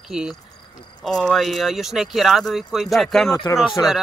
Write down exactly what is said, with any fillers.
neki, ovaj, još neki radovi koji da, čekaju od prošle